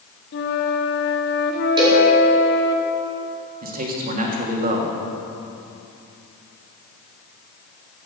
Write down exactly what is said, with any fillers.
His tastes were naturally low.